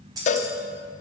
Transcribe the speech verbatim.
(no speech)